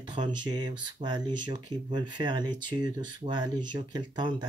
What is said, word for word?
étrangers, ou soit les gens qui veulent faire l'étude, ou soit les gens qui tendent